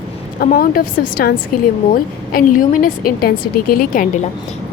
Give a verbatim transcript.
Amount of substance के लिए mole and luminous intensity के लिए कैंडेला।